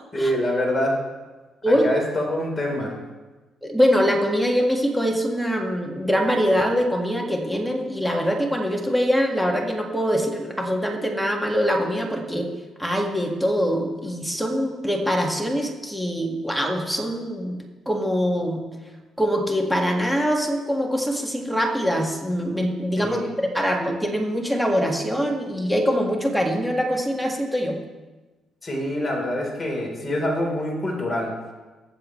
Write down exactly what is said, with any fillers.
Sí, la verdad, acá Uy, es todo un tema. bueno, la comida allá en México es una mm, gran variedad de comida que tienen y la verdad que cuando yo estuve allá, la verdad que no puedo decir absolutamente nada malo de la comida porque hay de todo y son preparaciones que, wow, son como, como que para nada son como cosas así rápidas, me- digamos, de Sí. prepararlo. Tienen mucha elaboración y hay como mucho cariño en la cocina, siento yo. Sí, la verdad es que sí es algo muy cultural.